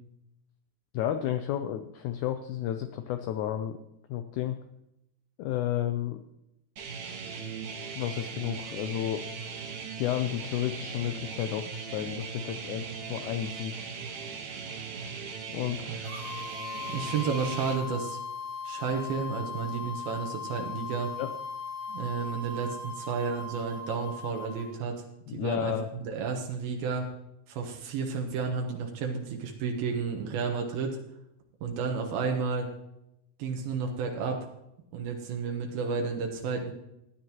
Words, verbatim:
Ja, denke ich auch. äh, Finde ich auch. Die sind ja siebter Platz, aber haben genug Ding. Ähm, Was ist genug? Also, die haben die theoretische Möglichkeit aufzusteigen. Das wird jetzt einfach nur ein Sieg. Und Ich finde es aber schade, dass Schalke, also mein Lieblingsverein aus der zweiten Liga, ja, ähm, in den letzten zwei Jahren so einen Downfall erlebt hat. Die waren einfach in ja, der ersten Liga. Vor vier, fünf Jahren haben die noch Champions League gespielt gegen Real Madrid. Und dann auf einmal ging es nur noch bergab. Und jetzt sind wir mittlerweile in der zweiten